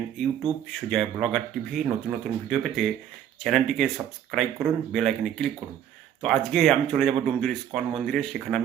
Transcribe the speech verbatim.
YouTube Sujoy blogger TV নতুন নতুন video পেতে চ্যানেলটিকে সাবস্ক্রাইব করুন, বেল আইকনে ক্লিক করুন। তো আজকে আমি চলে যাব ডুমজুর ইস্কন মন্দিরে, সেখানে